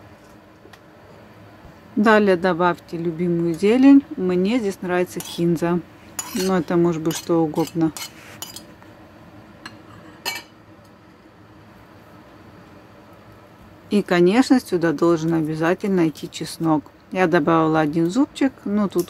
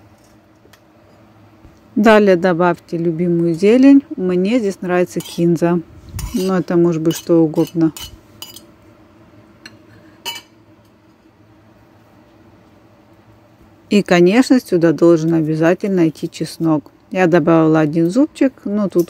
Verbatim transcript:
Далее добавьте любимую зелень. Мне здесь нравится кинза, но это может быть что угодно. И, конечно, сюда должен обязательно идти чеснок. Я добавила один зубчик, но тут